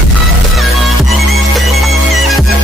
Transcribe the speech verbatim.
(no speech)